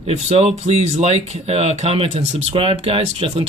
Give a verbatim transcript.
If so, please like, uh, comment, and subscribe, guys. Jethlin